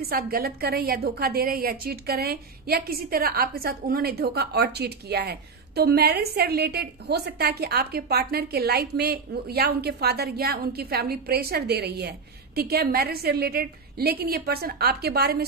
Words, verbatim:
के साथ गलत कर रहे हैं या धोखा दे रहे हैं या चीट कर रहे हैं या किसी तरह आपके साथ उन्होंने धोखा और चीट किया है। तो मैरिज से रिलेटेड हो सकता है कि आपके पार्टनर के लाइफ में या उनके फादर या उनकी फैमिली प्रेशर दे रही है, ठीक है, मैरिज से रिलेटेड, लेकिन ये पर्सन आपके बारे में